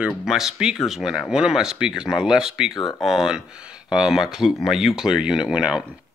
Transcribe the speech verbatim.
My speakers went out. One of my speakers, my left speaker on uh, my my U-Clear unit went out.